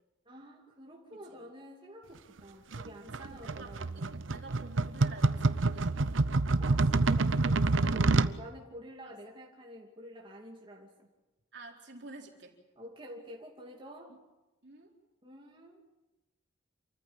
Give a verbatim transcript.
아 그렇구나. 그치? 나는 생각보다 되게 안 싸는 거라고. 아나콘 고릴라. 나는 고릴라가 내가 생각하는 고릴라가 아닌 줄 알았어. 아 지금 보내줄게. 오케이 오케이 꼭 보내줘. 응? 음.